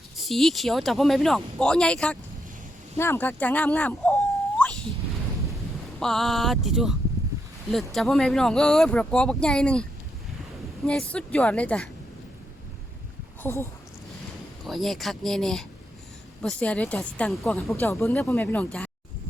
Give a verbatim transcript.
สีเขียวจ้ะพ่อแม่พี่น้องกอใหญ่คักงามคักจ้ะงามงามโอ้ยปาติจูเลิศจ้ะพ่อแม่พี่น้องเอ้ยประกอบบักใหญ่หนึ่งใหญ่สุดยอดเลยจ้ะโอ้โหกอใหญ่คักแน่แน่บ่เสียเดี๋ยวจ้ะสิตั้งกล้องให้พวกเจ้าเบิ่งเด้อพ่อแม่พี่น้องจ้ะ